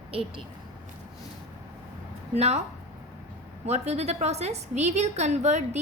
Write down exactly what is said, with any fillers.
eighteen. Now what will be the process? We will convert the